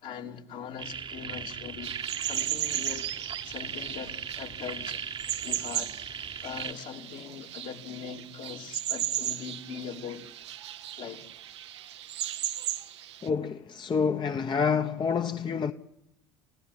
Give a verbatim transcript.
and honest in my story. Something real, something that uh, touch the heart, uh, something that make us uh, think deeply about life. Okay, so an ha- honest human